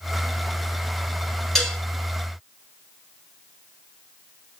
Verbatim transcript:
(no speech)